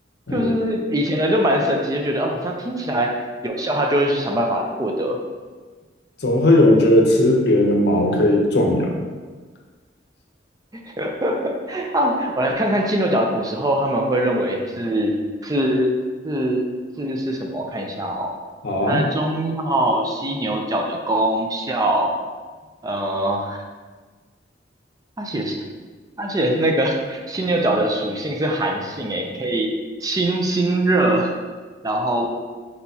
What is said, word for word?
就是以前呢就蛮神奇，就觉得哦，好像听起来有效，他就会去想办法获得。怎么会有人觉得吃别人的毛可以壮阳？啊，我来看看金牛角古时候他们会认为是是是是是什么？我看一下哦。它的好，中号犀牛角的功效，呃，它写是它写那个犀牛角的属性是寒性，诶，可以清心热，然后